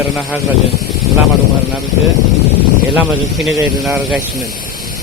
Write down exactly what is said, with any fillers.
हाग्राजों लामा दं आरोना बेखौ बे लामाजों फैनाय जायो आरो गायसिनो